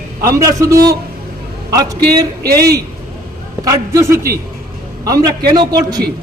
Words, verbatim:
আমরা শুধু আজকের এই কার্যসূচি আমরা কেন করছি